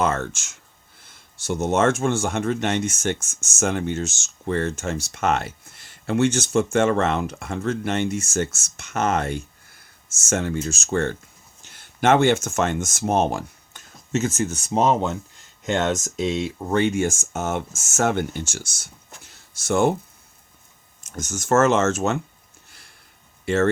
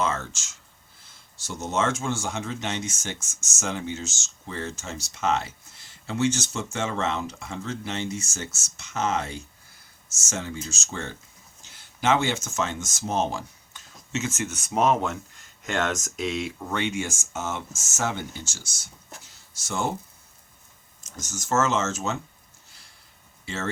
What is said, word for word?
large. So the large one is one hundred ninety-six centimeters squared times pi. And we just flip that around, one hundred ninety-six pi centimeters squared. Now we have to find the small one. We can see the small one has a radius of seven inches. So this is for our large one. Area